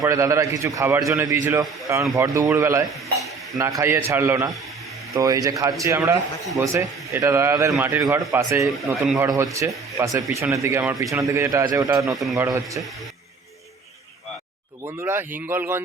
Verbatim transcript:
পরে দাদারা কিছু খাবার জন্য দিয়েছিল, কারণ ভর দুপুরবেলায় না খাইয়ে ছাড়লো না। তো এই যে খাচ্ছি আমরা বসে, এটা দাদাদের মাটির ঘর, পাশে নতুন ঘর হচ্ছে, পাশে পিছনের দিকে আমার পিছনের দিকে যেটা আছে ওটা নতুন ঘর হচ্ছে। তো বন্ধুরা, হিঙ্গলগঞ্জ